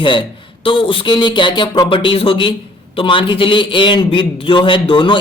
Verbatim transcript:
है तो उसके लिए क्या क्या प्रॉपर्टीज होगी। तो मान के चलिए ए एंड बी जो है दोनों